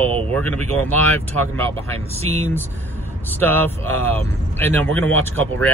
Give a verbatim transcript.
So we're going to be going live, talking about behind the scenes stuff, um, and then we're going to watch a couple reactions.